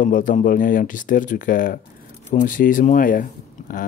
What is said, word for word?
Tombol-tombolnya yang di setir juga fungsi semua ya. Nah,